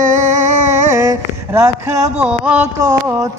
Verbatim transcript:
রাখবো কোথায়